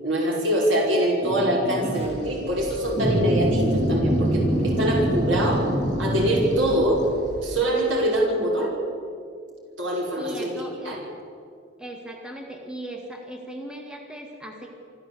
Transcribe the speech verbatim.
No es así, o sea, tienen todo al alcance de un clic. Por eso son tan inmediatistas también, porque están acostumbrados a tener todo solamente apretando un botón. Toda la información digital. Exactamente, y esa, esa inmediatez hace